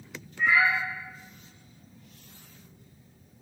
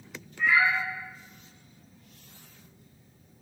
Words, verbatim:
(no speech)